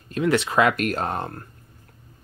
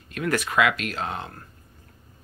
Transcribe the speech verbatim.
Even this crappy um,